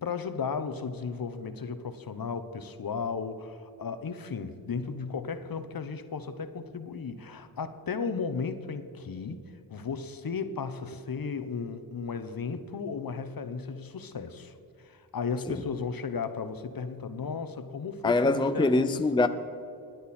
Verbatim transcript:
para ajudá-lo no seu desenvolvimento, seja profissional, pessoal, uh, enfim, dentro de qualquer campo que a gente possa até contribuir, até o momento em que você passa a ser um, um exemplo ou uma referência de sucesso. Aí as Sim. pessoas vão chegar para você e perguntar, nossa, como foi? Aí elas vão querer sugar